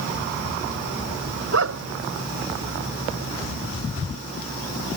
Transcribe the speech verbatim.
(no speech)